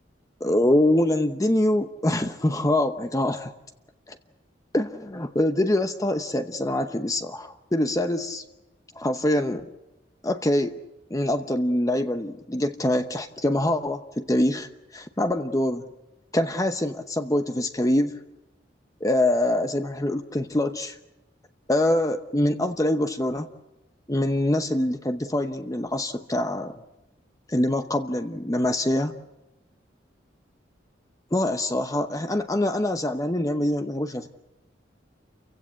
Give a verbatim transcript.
ورونالدينيو اوه ماي جاد. رونالدينيو يا اسطى السادس، انا معاك في دي الصراحه. رونالدينيو السادس حرفيا. اوكي، من افضل اللعيبه اللي جت ك- كمهاره في التاريخ، مع بالون دور. كان حاسم ات سم بوينت اوف هيز كارير، زي ما احنا بنقول كان كلتش. آه، من افضل لعيبه برشلونه، من الناس اللي كانت ديفايننج للعصر بتاع اللي ما قبل اللماسيه. رائع الصراحه. انا انا انا زعلان ان ريال مدريد ما جابوش